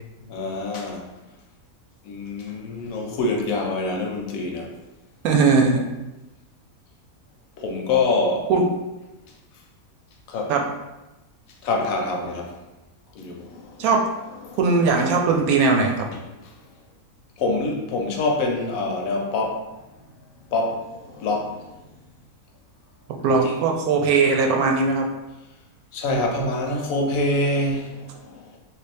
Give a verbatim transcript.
อ่าอืมเราคุยกันยาวเลยนะเรื่องดนตรีเนี่ยผมก็คุณครับครับถามถามถามเลยครับคุณอยู่ชอบคุณอย่างชอบดนตรีแนวไหนครับผมผมชอบเป็นเอ่อแนวป๊อปป๊อปล็อกป๊อปร็อกพวกโคเพอะไรประมาณนี้ไหมครับใช่ครับประมาณนั้นโคเพ